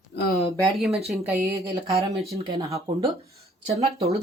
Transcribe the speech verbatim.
ಬ್ಯಾಡಗಿ ಮೆಣಸಿನ್ಕಾಯಿ ಇಲ್ಲ ಖಾರ ಮೆಣಸಿನ್ಕಾಯಿನ ಹಾಕ್ಕೊಂಡು ಚೆನ್ನಾಗಿ ತೊಳೆದು